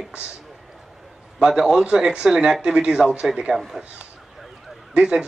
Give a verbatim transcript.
but they also excel in activities outside the campus. This